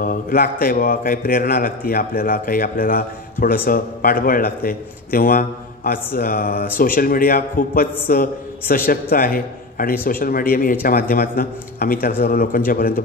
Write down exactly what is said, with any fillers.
लागतं आहे बाबा, काही प्रेरणा लागते आपल्याला, काही आपल्याला थोडंसं पाठबळ लागतं आहे, तेव्हा आज सोशल मीडिया खूपच सशक्त आहे आणि सोशल मीडिया मी याच्या माध्यमातून आम्ही त्या सर्व लोकांच्यापर्यंत